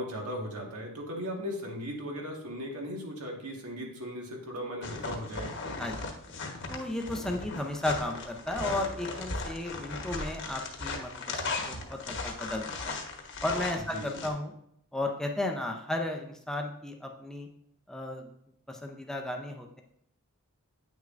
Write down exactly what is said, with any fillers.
ज़्यादा हो जाता है, तो कभी आपने संगीत वगैरह सुनने का नहीं सोचा कि संगीत सुनने से थोड़ा मन हल्का हो जाए? हाँ जी। तो ये तो संगीत हमेशा काम करता है और एकदम से मिनटों में आपकी मनोदशा को बहुत हद तक बदल देता है और मैं ऐसा करता हूँ और कहते हैं ना हर इंसान की अपनी अ, पसंदीदा गाने होते हैं।